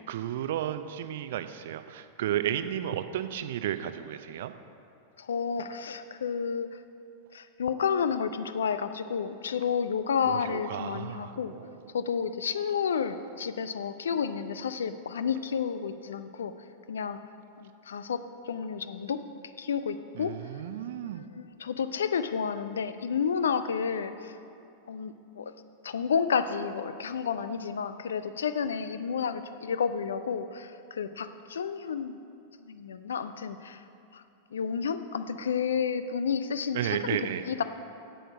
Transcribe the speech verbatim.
그런 취미가 있어요. 그 A님은 어떤 취미를 가지고 계세요? 저 그 요가하는 걸 좀 좋아해가지고 주로 오, 요가를 좀 많이 하고 요가. 저도 이제 식물 집에서 키우고 있는데 사실 많이 키우고 있진 않고 그냥 한 다섯 종류 정도 이렇게 키우고 있고 음, 음, 저도 책을 좋아하는데 인문학을 음, 뭐 전공까지 뭐 이렇게 한 건 아니지만 그래도 최근에 인문학을 좀 읽어보려고 그 박중현 선생님이었나? 아무튼 용현? 아무튼 그분이 쓰신 네, 책은 네, 네. 돕니다.